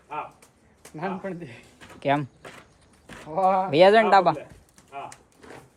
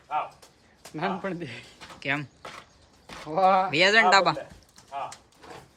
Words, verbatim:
કેમ વ્યાજન ડાબા